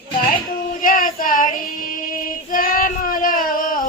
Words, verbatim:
काय तुझ्या साडीचा मला